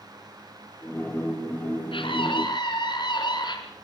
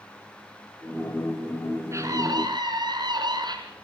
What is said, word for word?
(no speech)